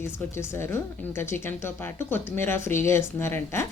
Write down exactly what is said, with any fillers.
తీసుకొచ్చేసారు. ఇంకా చికెన్తో పాటు కొత్తిమీర ఫ్రీగా ఇస్తున్నారంట.